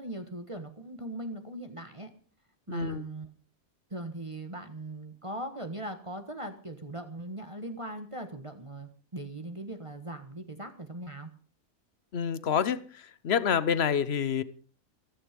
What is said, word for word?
nhiều thứ, kiểu, nó cũng thông minh, nó cũng hiện đại ấy. Mà Ừm. thường thì bạn có, kiểu như là, có rất là, kiểu, chủ động nh liên quan tức là chủ động, ờ, để ý đến cái việc là giảm đi cái rác ở trong nhà không? Ừm, có chứ. Nhất nà bên này thì